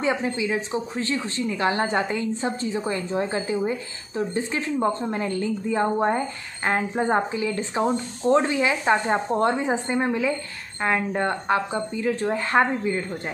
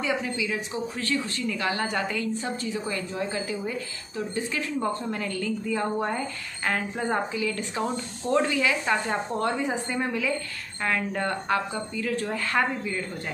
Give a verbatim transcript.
भी अपने पीरियड्स को खुशी खुशी निकालना चाहते हैं इन सब चीज़ों को एंजॉय करते हुए, तो डिस्क्रिप्शन बॉक्स में मैंने लिंक दिया हुआ है एंड प्लस आपके लिए डिस्काउंट कोड भी है ताकि आपको और भी सस्ते में मिले एंड आपका पीरियड जो है हैप्पी पीरियड हो जाए।